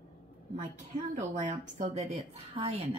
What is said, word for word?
my candle lamp so that it's high enough.